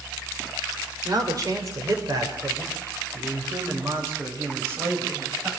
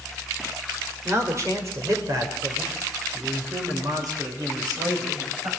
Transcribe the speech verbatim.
Now the chance to hit that thing, the human monster of human slavery.